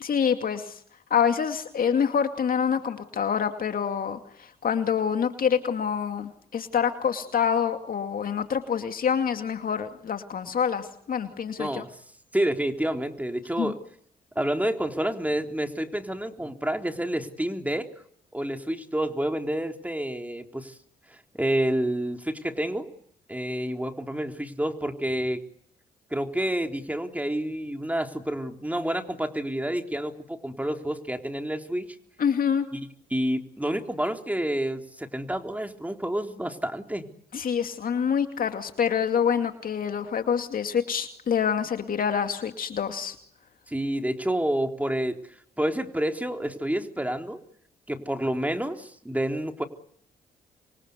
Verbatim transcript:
Sí, pues a veces es mejor tener una computadora, pero cuando uno quiere como estar acostado o en otra posición es mejor las consolas. Bueno, pienso yo. No, sí, definitivamente. De hecho, hablando de consolas, me, me estoy pensando en comprar ya sea el Steam Deck o el Switch dos. Voy a vender este, pues, el Switch que tengo eh, y voy a comprarme el Switch dos porque creo que dijeron que hay una super, una buena compatibilidad y que ya no ocupo comprar los juegos que ya tienen en el Switch. Ujú. Y, y lo único malo es que setenta dólares por un juego es bastante. Sí, son muy caros, pero es lo bueno que los juegos de Switch le van a servir a la Switch dos. Sí, de hecho, por el, por ese precio estoy esperando que por lo menos den un juego